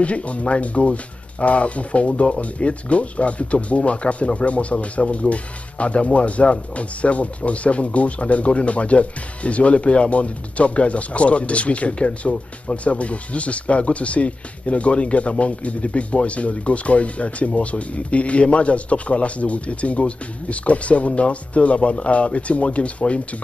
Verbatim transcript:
on nine goals. Uh, Mfaundo on eight goals. Uh, Victor Boma, captain of Remo Stars, on seventh goal. Adamu Azan on seventh on seven goals, and then Godwin Obaje is the only player among the, the top guys that scored, scored this, know, weekend. this weekend. So on seven goals. This is uh, good to see. You know, Godwin get among the, the big boys. You know, the goal scoring uh, team also. He, he emerged as top scorer last season with eighteen goals. Mm-hmm. He scored seven now. Still about uh, eighteen more games for him to go.